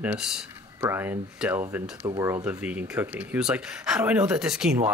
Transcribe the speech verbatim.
Brian delve into the world of vegan cooking. He was like, how do I know that this quinoa